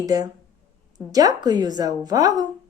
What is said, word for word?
Дякую за увагу!